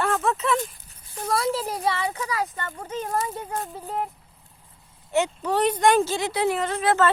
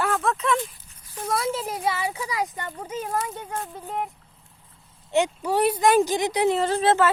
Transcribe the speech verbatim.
Aha bakın. Yılan gelir arkadaşlar. Burada yılan gezebilir. Evet, bu yüzden geri dönüyoruz ve baş